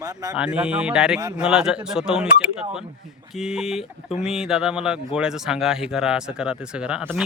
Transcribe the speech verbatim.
आणि डायरेक्ट मला स्वतःहून विचारतात पण की तुम्ही दादा मला गोळ्याचं सांगा, हे करा, असं करा, तसं करा. आता मी